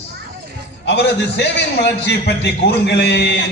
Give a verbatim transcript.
அவரது சேவையின் வளர்ச்சியை பற்றி கூறுங்களேன்.